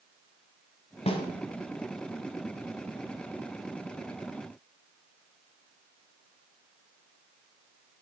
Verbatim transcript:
(no speech)